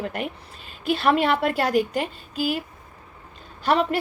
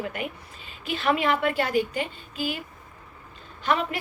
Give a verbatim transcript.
बताई कि हम यहाँ पर क्या देखते हैं कि हम अपने